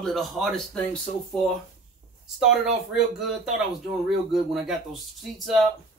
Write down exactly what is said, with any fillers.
Probably the hardest thing so far. Started off real good. Thought I was doing real good when I got those seats out.